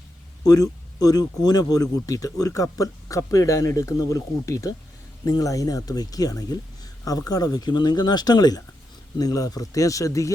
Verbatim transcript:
ഒരു ഒരു കൂന പോലെ കൂട്ടിയിട്ട് ഒരു കപ്പ കപ്പ ഇടാൻ എടുക്കുന്ന പോലെ കൂട്ടിയിട്ട് നിങ്ങൾ അതിനകത്ത് വയ്ക്കുകയാണെങ്കിൽ അവക്കാടോ വയ്ക്കുമ്പോൾ നിങ്ങൾക്ക് നഷ്ടങ്ങളില്ല. നിങ്ങൾ പ്രത്യേകം ശ്രദ്ധിക്കുക.